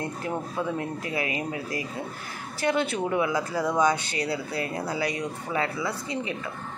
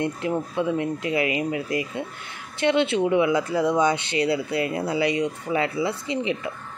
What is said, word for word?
Minute മുപ്പത് minute കഴിയുമ്പോഴത്തേക്ക് ചെറു ചൂടുവെള്ളത്തിൽ അത് വാഷ് ചെയ്തെടുത്ത് കഴിഞ്ഞാൽ നല്ല യൂസ്ഫുൾ ആയിട്ടുള്ള സ്കിൻ കിട്ടും.